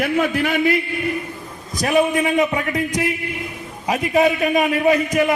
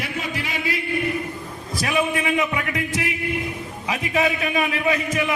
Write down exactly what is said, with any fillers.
జన్మదినాన్ని సెలవు దినంగా ప్రకటించి అధికారికంగా నిర్వహించేలా